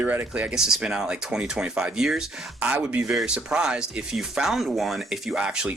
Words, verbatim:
theoretically, I guess it's been out like twenty, twenty-five years. I would be very surprised if you found one if you actually